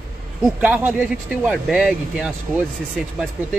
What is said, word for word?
O carro ali a gente tem o airbag, tem as coisas, se sente mais protegido.